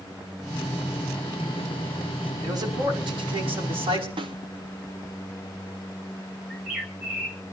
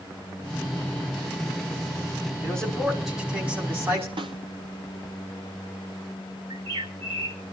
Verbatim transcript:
It was important to take some decisive